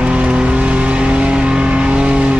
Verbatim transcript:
(no speech)